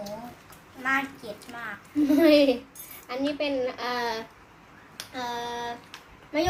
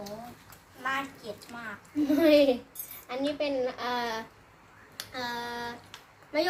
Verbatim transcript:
น่าเกลียดมากอันนี้เป็นเอ่อเอ่อไม่